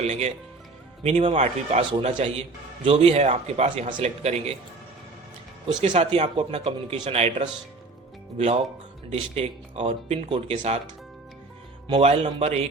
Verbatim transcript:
लेंगे। मिनिमम आठवीं पास होना चाहिए, जो भी है आपके पास यहाँ सेलेक्ट करेंगे। उसके साथ ही आपको अपना कम्युनिकेशन एड्रेस, ब्लॉक, डिस्ट्रिक्ट और पिन कोड के साथ मोबाइल नंबर एक